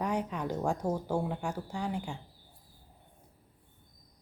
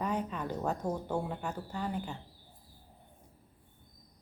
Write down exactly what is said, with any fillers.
ได้ค่ะหรือว่าโทรตรงนะคะทุกท่านเลยค่ะ